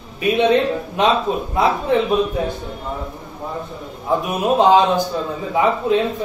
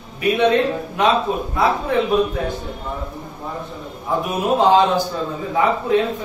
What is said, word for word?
Dealer ಇನ್ ನಾಗ್ಪುರ್. ನಾಗ್ಪುರ್ ಎಲ್ಲಿ ಬರುತ್ತೆ? ಅದೂ ಮಹಾರಾಷ್ಟ್ರನಲ್ಲಿ. ನಾಗ್ಪುರ್ ಏನು